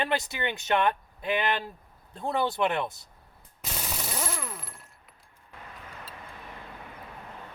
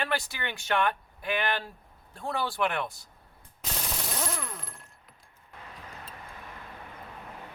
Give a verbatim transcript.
and my steering shot, and who knows what else.